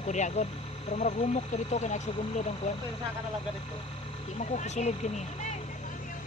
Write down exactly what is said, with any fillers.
Kuryagod. Pero marag humok to dito kaya nagsugunlod ang kuwan. Ito yung saka na lang ganito. Di mo ko kasulod kaniya.